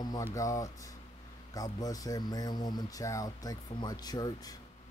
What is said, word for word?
Oh my God. God bless every man, woman, child. Thank you for my church.